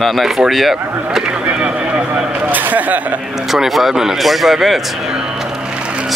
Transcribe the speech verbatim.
Not nine forty yet. twenty-five minutes. twenty-five minutes.